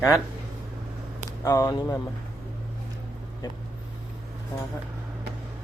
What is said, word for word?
การ์ดเอาอันนี้มามาเก็บพอครับ